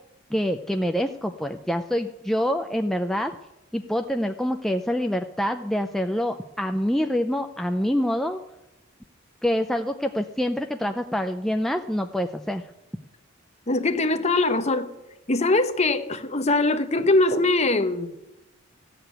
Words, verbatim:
que, que merezco, pues ya soy yo en verdad y puedo tener como que esa libertad de hacerlo a mi ritmo, a mi modo, que es algo que pues siempre que trabajas para alguien más no puedes hacer. Es que tienes toda la razón. Y sabes que, o sea, lo que creo que más me,